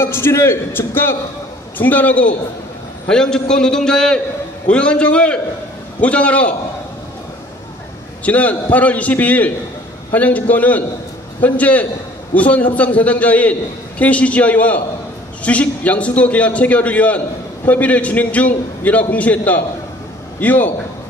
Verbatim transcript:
추진을 즉각 중단하고 한양집권 노동자의 고용 안정을 보장하라. 지난 팔월 이십이일 한양집권은 현재 우선 협상 대상자인 케이씨지아이와 주식 양수도 계약 체결을 위한 협의를 진행 중이라 공시했다. 이어